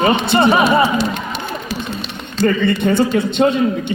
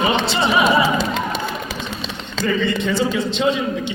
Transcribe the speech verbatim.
네, 그게 계속 계속 채워지는 느낌.